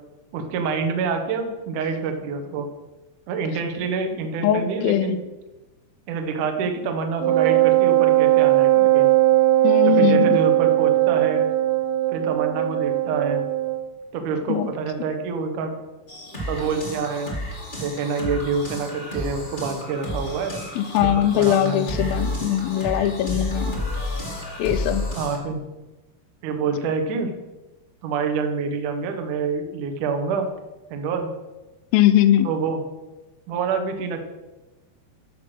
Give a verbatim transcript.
उसके माइंड में आके गाइड करती है उसको, और इंटेंशनली नहीं, इंटेंशनली नहीं, ओके। लेकिन ऐसे दिखाते हैं कि तमन्ना उसको गाइड करती है ऊपर कैसे आना है करके। तो फिर हम्म। जैसे जो ऊपर पहुंचता है, फिर तमन्ना को देखता है, तो फिर उसको पता चलता है कि उसका उसका गोल क्या है, जैसे ना ये देव सेना करके है, उसको बांध के रखा हुआ है। हाँ, बलरामदेव से बन- लड़ाई करनी है, ये सब। हाँ, फिर ये बोलता है कि तुम्हारी जंग मेरी जंग है, तो मैं लेके आऊँगा एंड ऑल। हम्म हम्म हम्म। तो वो वो वाला भी सीन